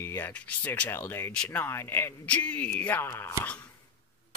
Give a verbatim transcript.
X six L H nine N G.